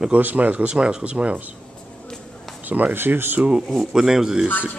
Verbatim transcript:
Now go to somebody else. Go to somebody else. Go to somebody else. Somebody. She. Who, who, what names is this?